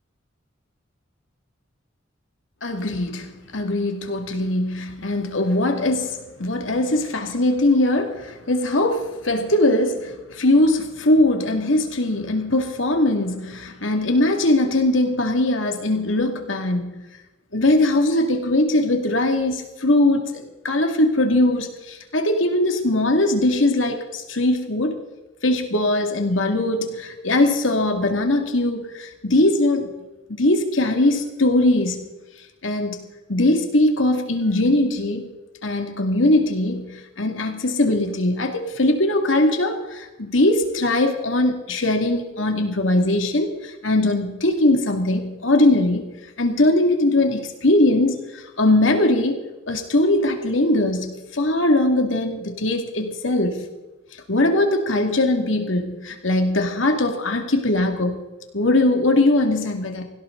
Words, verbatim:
Agreed, agreed totally. And what is what else is fascinating here is how festivals fuse food and history and performance. And imagine attending pahiyas in Lokban, where the houses are decorated with rice, fruits, colorful produce. I think even the smallest dishes like street food, fish balls and balut, I saw banana cue. These you know, these carry stories, and they speak of ingenuity and community and accessibility. I think Filipino culture, these thrive on sharing, on improvisation, and on taking something ordinary and turning it into an experience, a memory, a story that lingers far longer than the taste itself. What about the culture and people, like the heart of archipelago? What do you, what do you understand by that?